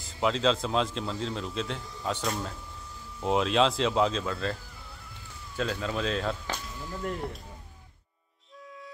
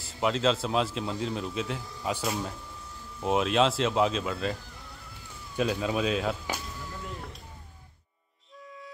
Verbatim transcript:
पाटीदार समाज के मंदिर में रुके थे, आश्रम में, और यहाँ से अब आगे बढ़ रहे। चले नर्मदे हर।